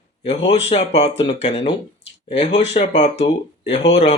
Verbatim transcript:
యెహోషాపాతును కనెను. యెహోషాపాతు యెహోరాము